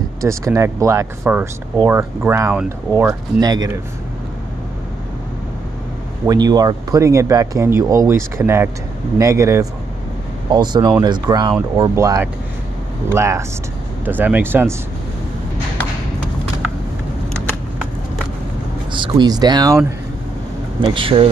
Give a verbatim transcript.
disconnect black first, or ground, or negative. When you are putting it back in, you always connect negative, also known as ground or black, last. Does that make sense? Squeeze down, make sure